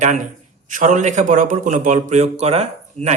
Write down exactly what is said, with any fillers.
ডানে, সরলরেখা বরাবর কোনো বল প্রয়োগ করা নাই।